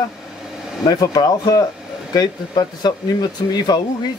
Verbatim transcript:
Mein Verbraucher geht praktisch nicht mehr zum I V U hin.